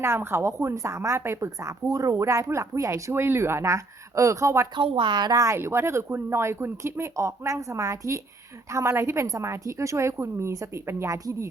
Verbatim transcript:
แนะนำค่ะว่าคุณสามารถไปปรึกษาผู้รู้ได้ผู้หลักผู้ใหญ่ช่วยเหลือนะเออเข้าวัดเข้าวาได้หรือว่าถ้าเกิดคุณนอยคุณคิดไม่ออกนั่งสมาธิทำอะไรที่เป็นสมาธิก็ช่วยให้คุณมีสติปัญญาที่ดี